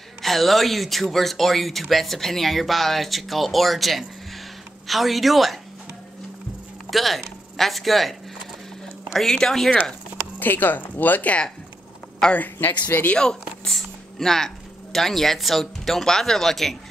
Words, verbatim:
Hello YouTubers or YouTubettes, depending on your biological origin. How are you doing? Good. That's good. Are you down here to take a look at our next video? It's not done yet, so don't bother looking.